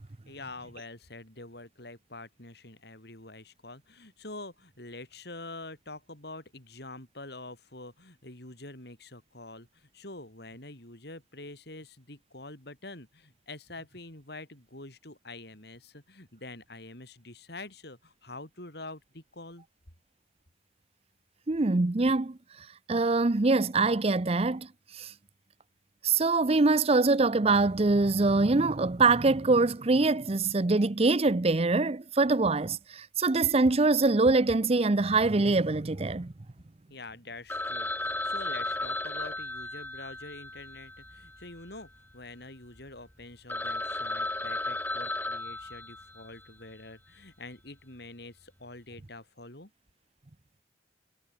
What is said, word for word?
Yeah, well said. They work like partners in every voice call. So let's uh, talk about example of uh, a user makes a call. So when a user presses the call button, S I P invite goes to I M S. Then I M S decides uh, how to route the call. Hmm, yeah. Um, yes, I get that. So we must also talk about this, uh, you know, a packet course creates this uh, dedicated bearer for the voice. So this ensures the low latency and the high reliability there. Yeah, that's true. So let's talk about a user browser internet. So you know when a user opens a website, packet core creates a default bearer and it manages all data follow.